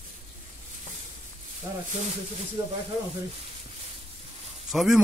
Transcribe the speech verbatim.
Cara, aqui eu não sei se eu consigo apagar, não, peraí. Sobe